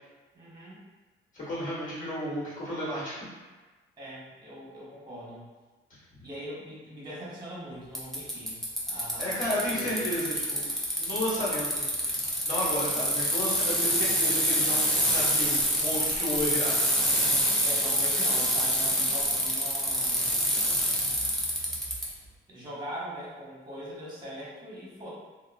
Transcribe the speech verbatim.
Uhum. Foi quando realmente virou, ficou problemático. É, eu, eu concordo. E aí me, me decepciona muito, não vou mentir. É, A, cara, eu a tenho série. certeza, tipo, no lançamento. Não agora, sabe? Mas no lançamento eu tenho certeza que eles não sabiam o monstro que hoje era. É, provavelmente não, tá? Não, não, não- jogaram, né, com coisa, deu certo e foi.